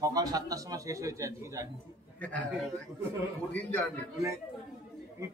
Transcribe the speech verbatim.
সকাল সাতটার সময় শেষ হয়েছে আজকে জার্নি কঠিন জার্নি মানে